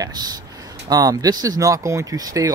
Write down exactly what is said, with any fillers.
Yes. Um, this is not going to stay